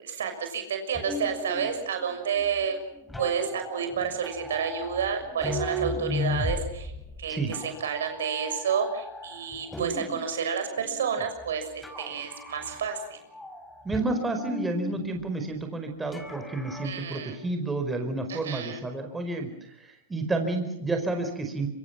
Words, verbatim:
Exacto, sí, te entiendo, o sea, sabes a dónde puedes acudir para solicitar ayuda, cuáles son las autoridades que que Sí, se encargan de eso y, pues, al conocer a las personas, pues, eh, te es más fácil. me es más fácil y al mismo tiempo me siento conectado porque me siento Mm, protegido de alguna forma de ujú. saber, oye, y también ya sabes que si